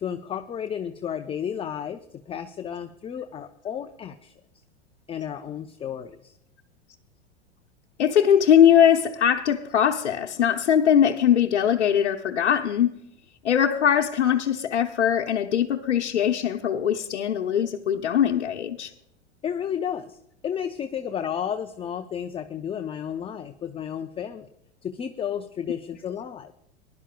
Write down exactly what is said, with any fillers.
to incorporate it into our daily lives, to pass it on through our own actions and our own stories. It's a continuous, active process, not something that can be delegated or forgotten. It requires conscious effort and a deep appreciation for what we stand to lose if we don't engage. It really does. It makes me think about all the small things I can do in my own life with my own family to keep those traditions alive.